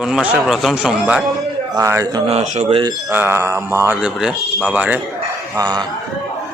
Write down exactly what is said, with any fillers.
কোন মাসের প্রথম সোমবার আর এখানে সবে মহাদেবরে বাবারে